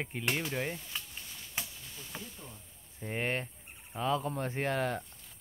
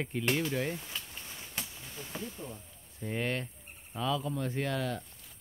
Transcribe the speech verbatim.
Equilibrio, ¿eh? Un poquito. Sí. No, como decía